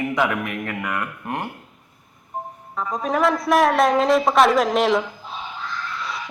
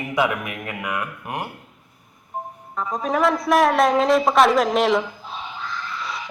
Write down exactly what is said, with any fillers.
അപ്പൊ പിന്നെ മനസ്സിലായല്ലോ എങ്ങനെ ഇപ്പൊ കളി വന്നേന്ന്.